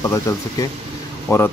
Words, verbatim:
पता चल सके और